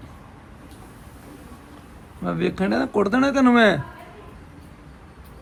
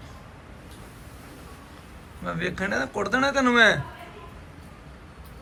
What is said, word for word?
ਮੈਂ ਵੇਖਣ ਡਿਆ ਕੁੱਟ ਦੇਣਾ ਤੈਨੂੰ ਮੈਂ।